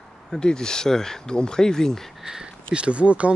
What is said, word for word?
En dit is uh, de omgeving. Dit is de voorkant.